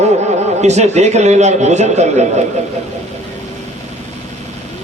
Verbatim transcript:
इसे देख लेना, भोजन कर लेना।